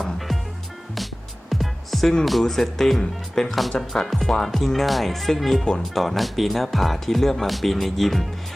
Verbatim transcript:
ซึ่ง root setting เป็นคำจำกัดความที่ง่ายซึ่งมีผลต่อนักปีนหน้าผาที่เลือกมาปีนในยิม